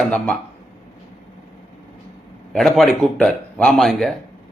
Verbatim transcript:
அந்த அம்மா எடப்பாடி கூப்பிட்டார், வாமா இங்க